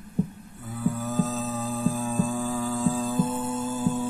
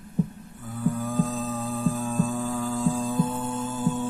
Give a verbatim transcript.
(no speech)